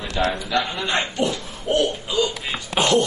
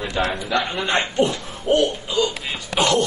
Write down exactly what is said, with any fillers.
I'm gonna die, I'm gonna die, I'm gonna die. Oh, oh, oh, oh.